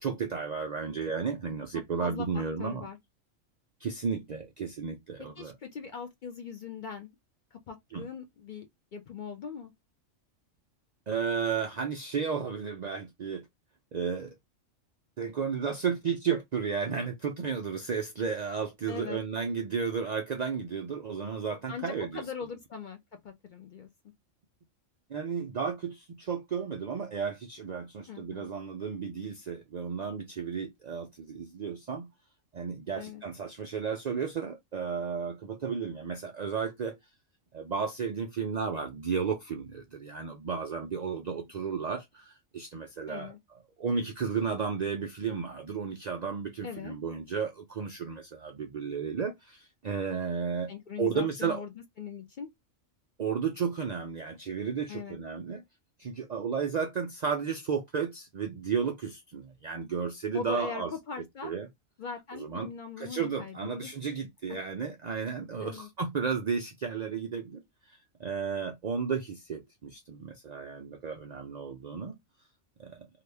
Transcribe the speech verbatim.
Çok detay var bence yani. Hani, nasıl Çok yapıyorlar fazla bilmiyorum faktör ama var. kesinlikle, kesinlikle o Peki hiç da. kötü bir altyazı yüzünden Hı. kapattığın bir yapım oldu mu? Eee, hani, şey olabilir belki, eee, senkronizasyon hiç yoktur yani. Hani, tutmuyordur sesle altyazı Evet. önden gidiyordur, arkadan gidiyordur. O zaman zaten Ancak o kadar kaybediyorsun. olursa mı kapatırım diyorsun? Yani, daha kötüsünü çok görmedim ama eğer hiç ben Hı sonuçta hı. biraz anladığım bir dilse ve ondan bir çeviri, eee, altyazı izliyorsam, yani, Evet. gerçekten saçma şeyler söylüyorsa, eee, kapatabilirim. Yani, mesela özellikle, eee, bazı sevdiğim filmler var. Diyalog filmleridir. Yani, bazen bir odada otururlar. İşte, mesela, Evet. "On iki Kızgın Adam" diye bir film vardır. on iki adam bütün Evet. film boyunca konuşur mesela birbirleriyle. Eee, orada Senkronizasyon mesela orada senin için Orada çok önemli, yani, çeviri de çok Evet. önemli. Çünkü a olay zaten sadece sohbet ve diyalog üstüne. Yani, görseli O da daha eğer az koparsa etkili. O zaten zaman filmin anlamını kaçırdın. Ana kaybediyor. düşünce gitti yani. Aynen. O Evet. biraz değişik yerlere gidebilir. Eee, onda hissetmiştim mesela, yani, ne kadar önemli olduğunu. Eee